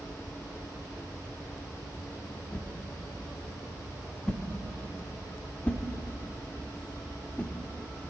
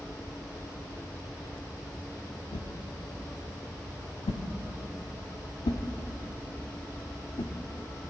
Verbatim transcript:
(no speech)